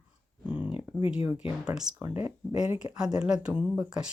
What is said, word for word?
ವಿಡಿಯೋಗೆ ಬಳಸ್ಕೊಂಡೆ. ಬೇರೆ ಅದೆಲ್ಲ ತುಂಬ ಕಷ್ಟ